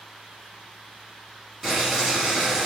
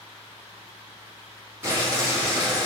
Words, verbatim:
(no speech)